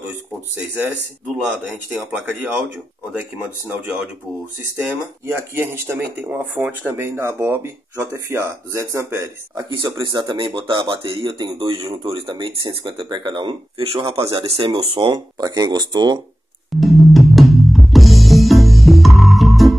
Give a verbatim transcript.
dois ponto seis S. Do lado a gente tem uma placa de áudio, onde é que manda o sinal de áudio para o sistema. E aqui a gente também tem uma fonte também da Bob J F A, duzentos amperes. Aqui, se eu precisar também botar a bateria, eu tenho dois disjuntores também de cento e cinquenta amperes cada um. Fechou, rapaziada? Esse é meu som, para quem gostou.